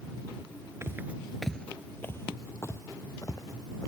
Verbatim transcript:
(no speech)